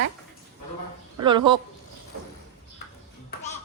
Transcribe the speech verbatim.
โลละหก